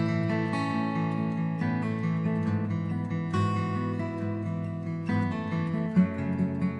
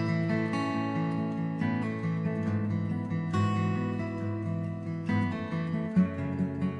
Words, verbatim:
(no speech)